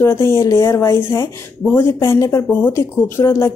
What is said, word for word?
खूबसूरत है, ये लेयर वाइज है, बहुत ही पहनने पर बहुत ही खूबसूरत लगता है।